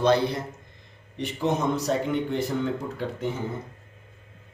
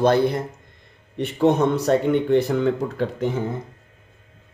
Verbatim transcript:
Y है, इसको हम सेकंड इक्वेशन में पुट करते हैं।